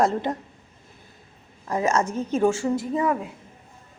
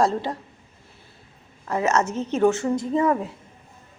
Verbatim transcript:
আলুটা। আর আজকে কি রসুন ঝিঙে হবে?